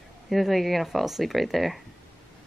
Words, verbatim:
You look like you're gonna fall asleep right there.